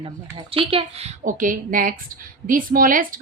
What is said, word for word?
Number है, ठीक है। Okay next, the smallest